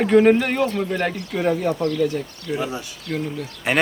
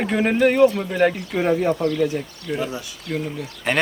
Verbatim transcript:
Gönüllü yok mu böyle ilk görevi yapabilecek görev? Gönüllü.